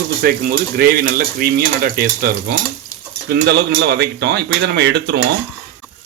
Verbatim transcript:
Soup சேர்க்கும் போது gravy நல்லா க்ரீமியாக நல்லா டேஸ்ட்டாக இருக்கும். இப்போ இந்த அளவுக்கு நல்லா வதக்கிட்டோம். இப்போ இதை நம்ம எடுத்துருவோம்.